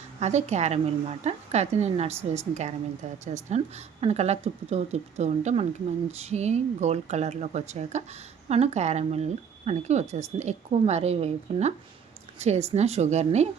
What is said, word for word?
అదే క్యారమిల్ అన్నమాట. కాకపోతే నేను నట్స్ వేసిన క్యారమిల్ తయారు చేస్తాను. మనకు అలా తిప్పుతూ తిప్పుతూ ఉంటే మనకి మంచి గోల్డ్ కలర్లోకి వచ్చాక మన క్యారమిల్ మనకి వచ్చేస్తుంది. ఎక్కువ మరీ వేపున చేసిన షుగర్ని